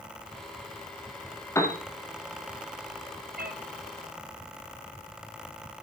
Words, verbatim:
(no speech)